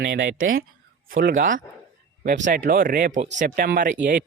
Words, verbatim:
అనేది అయితే ఫుల్గా వెబ్సైట్లో రేపు సెప్టెంబర్ ఎయిత్